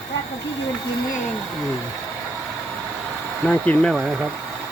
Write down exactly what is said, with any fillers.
แค่คนที่ยืนกินนี่เองนั่งกินไม่ไหวนะครับ